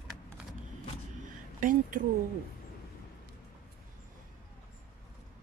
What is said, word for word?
Pentru